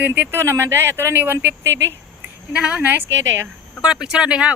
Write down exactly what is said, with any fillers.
twenty-two naman day. Ato na ni one fifty bi. Hinahaw, nice kaya day. Ako na picture na day ha.